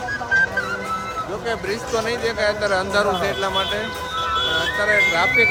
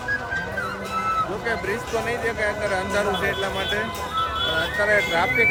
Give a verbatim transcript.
જોકે બ્રિજ તો નહીં દેખાય, અત્યારે અંધારું છે એટલા માટે, પણ અત્યારે ટ્રાફિક